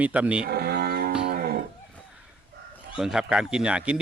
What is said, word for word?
มีตำหนิเบิ่งครับการกินหญ้ากิน